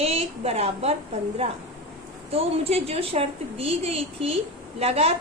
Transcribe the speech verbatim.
एक बराबर पंद्रह। तो मुझे जो शर्त दी गई थी लगा